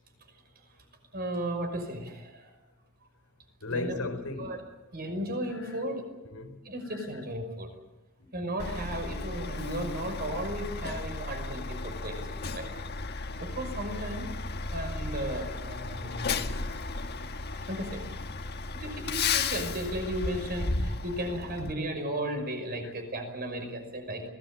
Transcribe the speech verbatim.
Uh, what to say? Like Whenever you are something. enjoying food, it is just enjoying food. You're not have it. You're not always having unhealthy food basically, right? Because sometimes and uh, um, what to say? It, it is very healthy. Like you mentioned, you can have biryani all day, like uh, Captain America said. Like